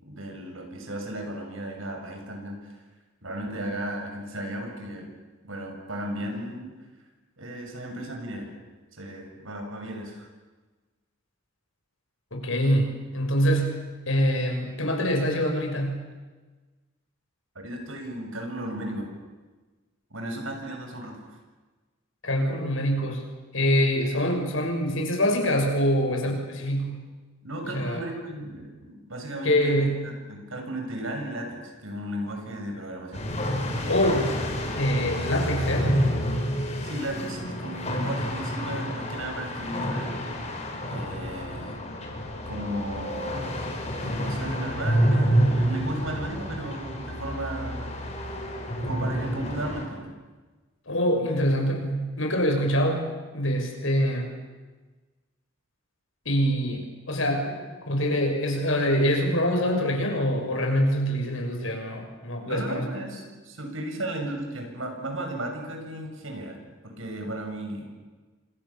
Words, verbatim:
de lo que se basa la economía de cada país también. Probablemente acá la gente se vaya porque, bueno, pagan bien eh, esas empresas mineras. Se, va, va bien eso. Ok, entonces, eh, ¿qué materia estás llevando ahorita? Ahorita estoy en cálculo numérico. Bueno, eso estaba estudiando hace un rato. Cálculos numéricos. Eh, ¿son, son ciencias básicas o es algo específico? No, O cálculo sea, numérico eh, básicamente es que... ca- cálculo integral en LaTeX, que es un lenguaje de programación. Oh, eh, látex, ¿cierto? Sí, LaTeX es como un lenguaje que sirve más que nada para escribir eh, como operaciones normales, un lenguaje matemático, pero de forma como para que el computador lo entienda. Oh, interesante. Nunca lo había escuchado. De este. Y, o sea, como te diré, ¿es, eh, ¿es un programa usado en tu región o, o realmente se utiliza en la industria? No, no, la No, no, desconozco. es, se utiliza en la industria, más, más matemática que en general, porque, bueno, mi,